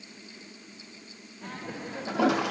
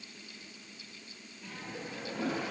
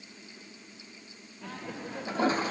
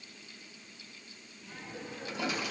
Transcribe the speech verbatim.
(no speech)